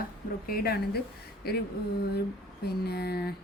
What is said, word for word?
ബ്രൊക്കേഡാണിത്. ഒരു പിന്നെ